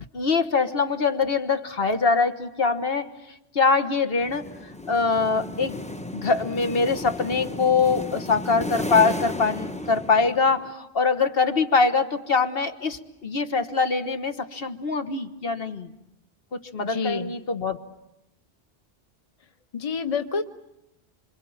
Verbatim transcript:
ये फैसला मुझे अंदर ही अंदर खाए जा रहा है कि क्या मैं क्या ये ऋण अ, एक घ मे मेरे सपने को साकार कर पा कर पान कर पाएगा और अगर कर भी पाएगा तो क्या मैं इस ये फैसला लेने में सक्षम हूँ अभी या नहीं? कुछ मदद जी। करेंगी तो बहुत जी, बिल्कुल